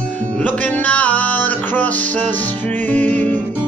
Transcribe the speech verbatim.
looking out across the street.